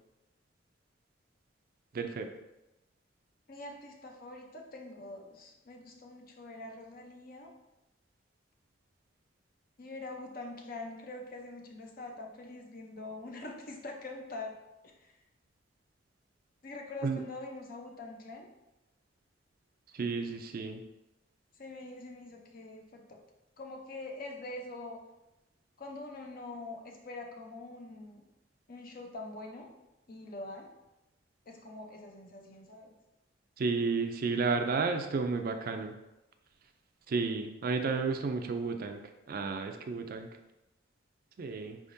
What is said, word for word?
Dead Head. Mi artista favorito tengo dos. Me gustó mucho ver a Rosalía y ver a Wu-Tang Clan. Creo que hace mucho no estaba tan feliz viendo a un artista cantar. ¿Sí recuerdas Pues, cuando vimos a Wu-Tang Clan? sí, sí, sí. Se me, se me hizo que fue top. Como que es de eso, cuando uno no espera como un, un show tan bueno y lo dan, es como esa sensación, ¿sabes? Sí, sí, la verdad estuvo muy bacano. Sí, a mí también me gustó mucho Wu-Tang. Ah, es que Wu-Tang. Sí.